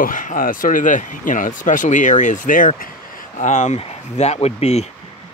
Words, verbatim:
uh, sort of the, you know, specialty areas there. Um, that would be